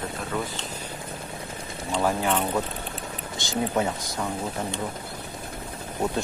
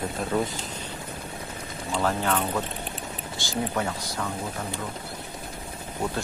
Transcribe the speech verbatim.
terus malah nyangkut. Di sini banyak sangkutan bro, putus